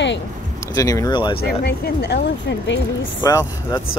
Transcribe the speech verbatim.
I didn't even realize They're that. They're making the elephant babies. Well, that's